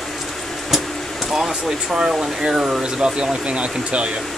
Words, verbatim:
Honestly, trial and error is about the only thing I can tell you.